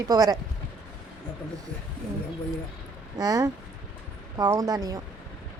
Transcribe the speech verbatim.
இப்போ வர ஆ பாவம் தான் நீயும்.